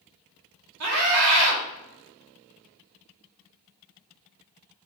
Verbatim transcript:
(no speech)